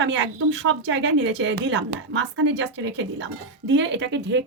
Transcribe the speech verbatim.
আমি একদম সব জায়গায় নেড়ে চেড়ে দিলাম না, মাঝখানে জাস্ট রেখে দিলাম, দিয়ে এটাকে ঢেকে